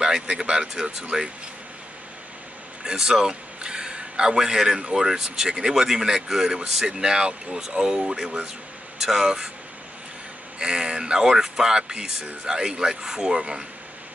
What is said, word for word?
but I didn't think about it till too late. And so I went ahead and ordered some chicken. It wasn't even that good. It was sitting out. It was old. It was tough. And I ordered five pieces. I ate like four of them.